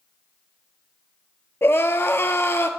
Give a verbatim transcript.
Ah!